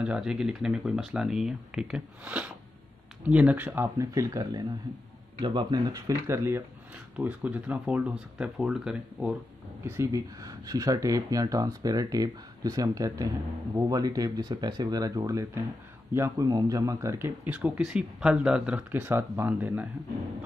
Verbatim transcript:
आ जाएगी, लिखने में कोई मसला नहीं है। ठीक है, ये नक्श आपने फिल कर लेना है। जब आपने नक्श फिल कर लिया तो इसको जितना फोल्ड हो सकता है फोल्ड करें, और किसी भी शीशा टेप या ट्रांसपेरेंट टेप जिसे हम कहते हैं, वो वाली टेप जिसे पैसे वगैरह जोड़ लेते हैं, या कोई मोम जमा करके इसको किसी फलदार दरख्त के साथ बांध देना है।